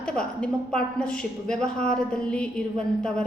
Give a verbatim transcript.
ಅಥವಾ ನಿಮ್ಮ ಪಾರ್ಟ್ನರ್ಶಿಪ್ ವ್ಯವಹಾರದಲ್ಲಿ ಇರುವಂಥವರ